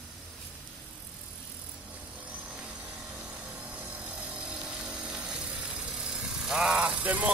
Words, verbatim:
Ah, the